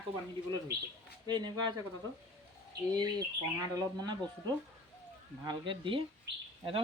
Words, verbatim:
আকৌ বান্ধি দিবলৈ ধৰিছে। এই এনেকুৱা হৈছে কথাটো, এই কঙাডালত মানে বস্তুটো ভালকৈ দি একদম